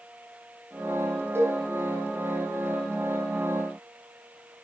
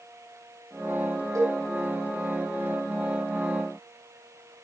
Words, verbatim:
(no speech)